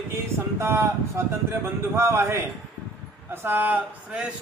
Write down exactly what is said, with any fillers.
की समता स्वातंत्र्य बंधुभाव आहे असा श्रेष्ठ